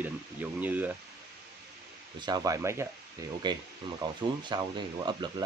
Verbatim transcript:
định, ví dụ như sau vài mấy á thì ok, nhưng mà còn xuống sau thì có áp lực lên